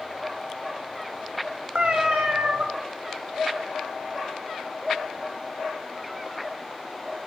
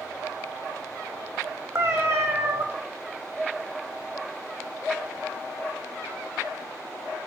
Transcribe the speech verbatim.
(no speech)